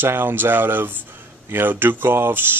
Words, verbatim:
sounds out of, you know, Dukov's